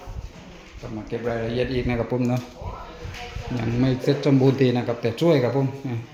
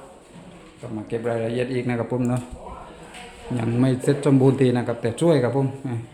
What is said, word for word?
ก็มาเก็บรายละเอียดอีกนะครับผมเนาะยังไม่เสร็จสมบูรณ์ทีนะครับแต่ช่วยครับผม